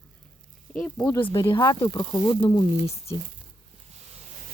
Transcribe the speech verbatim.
І буду зберігати у прохолодному місці.